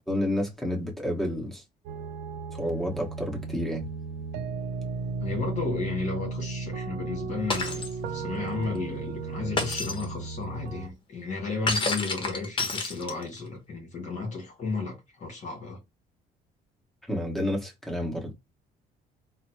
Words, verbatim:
أظن الناس كانت بتقابل صعوبات أكتر بكتير يعني. هي برضه يعني لو هتخش، احنا بالنسبة لنا في ثانوية عامة اللي اللي كان عايز يخش جامعة خاصة عادي يعني، يعني غالبا كله برضه عارف يخش اللي هو عايزه، لكن يعني في الجامعات الحكومة لا، الحوار صعب أوي. احنا عندنا نفس الكلام برضه.